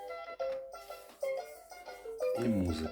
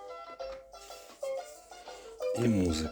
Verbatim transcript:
і музика.